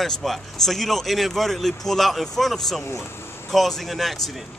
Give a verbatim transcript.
spot, so you don't inadvertently pull out in front of someone, causing an accident.